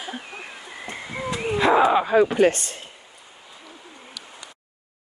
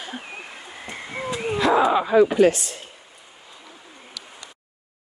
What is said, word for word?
Ah, hopeless.